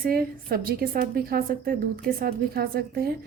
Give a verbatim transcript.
से सब्जी के साथ भी खा सकते हैं, दूध के साथ भी खा सकते हैं।